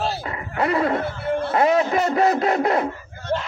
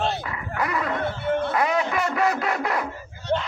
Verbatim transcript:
Go, go, go, go!